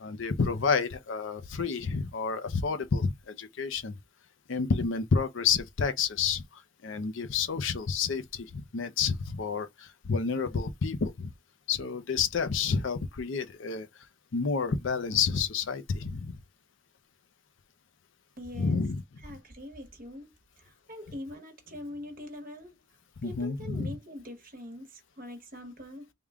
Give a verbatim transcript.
Uh, they provide uh, free or affordable education, implement progressive taxes, and give social safety nets for vulnerable people. So these steps help create a more balanced society. Yes, I agree with you. And even at community level, people can Mhm. make a difference. For example,